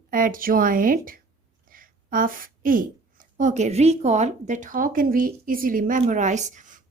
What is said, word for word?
adjoint of E. Okay, recall that how can we easily memorize